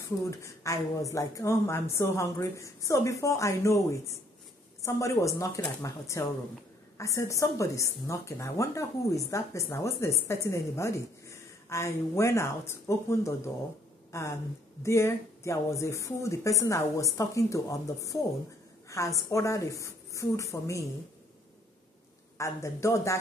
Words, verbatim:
food. I was like, oh, I'm so hungry. So before I know it, somebody was knocking at my hotel room. I said, somebody's knocking. I wonder who is that person. I wasn't expecting anybody. I went out, opened the door, and there, there was a food. The person I was talking to on the phone has ordered a food for me, and the door that